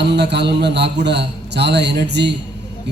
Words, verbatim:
రానున్న కాలంలో నాకు కూడా చాలా ఎనర్జీ